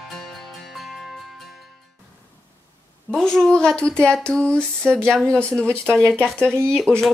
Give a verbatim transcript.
Bonjour à toutes et à tous, bienvenue dans ce nouveau tutoriel carterie. Aujourd'hui